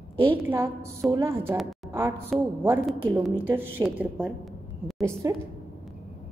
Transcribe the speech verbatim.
एक लाख सोलह हजार आठ सौ वर्ग किलोमीटर क्षेत्र पर विस्तृत।